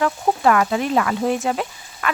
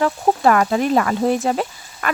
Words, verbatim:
খুব তাড়াতাড়ি লাল হয়ে যাবে। আর